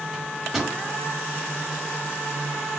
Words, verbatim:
(no speech)